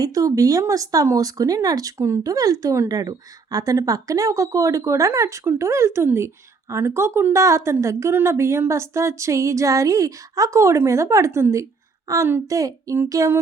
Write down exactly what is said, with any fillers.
రైతు బియ్యం బస్తా మోసుకుని నడుచుకుంటూ వెళ్తూ ఉంటాడు. అతని పక్కనే ఒక కోడి కూడా నడుచుకుంటూ వెళ్తుంది. అనుకోకుండా అతని దగ్గరున్న బియ్యం బస్తా చెయ్యి జారి ఆ కోడి మీద పడుతుంది. అంతే, ఇంకేముంది,